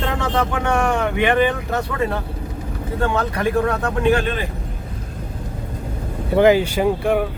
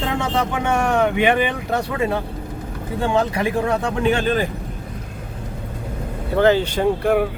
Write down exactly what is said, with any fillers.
मित्रांनो आता आपण व्ही आर एल ट्रान्सपोर्ट आहे ना तिथं माल खाली करून आता आपण निघालेलो आहे. हे बघा शंकर